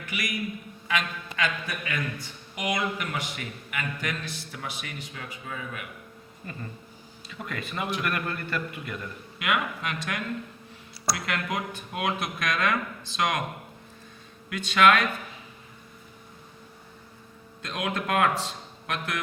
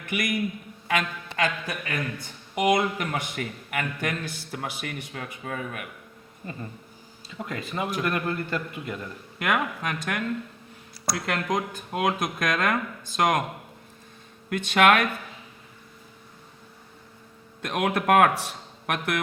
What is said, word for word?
clean and at the end all the machine, and then is, the machine is works very well. Mm-hmm. Okay, so now we're so, going to build it up together. Yeah, and then we can put all together. So which side? The, all the parts. What do you